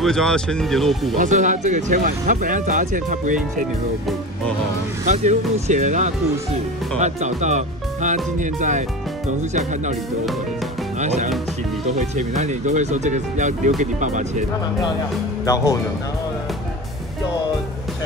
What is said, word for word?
不会叫他签联络簿吧？他说他这个签完，他本来找他签，他不愿意签联络簿。哦哦。他联络簿写了他的故事，他找到他今天在榕树下看到李多惠，然后想要请李多惠签名，那李多惠说这个要留给你爸爸签。他蛮漂亮。然后呢？然后呢？就。